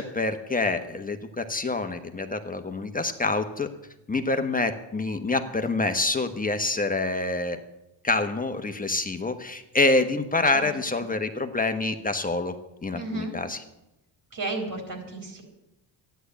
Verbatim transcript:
perché l'educazione che mi ha dato la comunità scout mi perme mi mi ha permesso di essere calmo, riflessivo e di imparare a risolvere i problemi da solo, in alcuni Mh-mh. casi. Che è importantissi